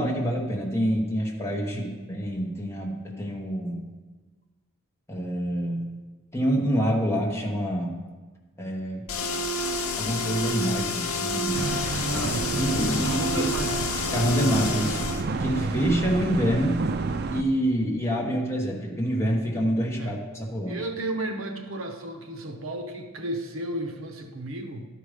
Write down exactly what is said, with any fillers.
Também que vale a pena. Tem, tem as praias de Chipém, tem, a, tem, o, tem um, um lago lá que chama é, alguma coisa de imagem. Carrão de Mata. Ele fecha no inverno e, e abre em outras épocas, porque no inverno fica muito arriscado passar por lá. Eu tenho uma irmã de coração aqui em São Paulo que cresceu a infância comigo.